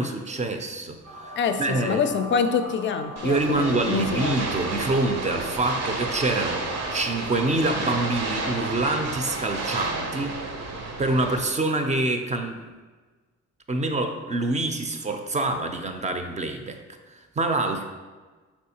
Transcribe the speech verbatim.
successo. Eh sì, Beh, sì, ma questo è un po' in tutti i campi. Io rimango allibito di fronte al fatto che c'erano cinquemila bambini urlanti, scalcianti per una persona che can... almeno lui si sforzava di cantare in playback, ma l'altro